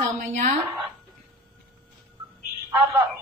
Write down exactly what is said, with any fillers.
Sama niya? Aba.